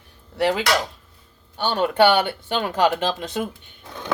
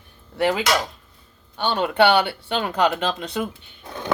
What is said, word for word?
There we go. I don't know what to call it. Some of them call it dumpling soup.